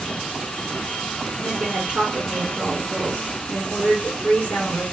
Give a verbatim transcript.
And they had chocolate made for all the girls. And ordered the three sandwiches.